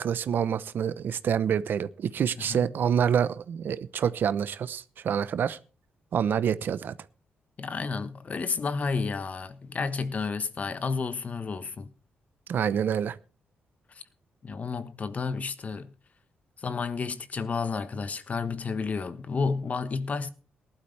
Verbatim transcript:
arkadaşım olmasını isteyen biri değilim. iki üç kişi onlarla e, çok iyi anlaşıyoruz şu ana kadar. Onlar yetiyor zaten. Ya aynen. Öylesi daha iyi ya. Gerçekten öylesi daha iyi. Az olsun öz olsun. Aynen öyle. Ya o noktada işte zaman geçtikçe bazı arkadaşlıklar bitebiliyor. Bu ba- ilk baş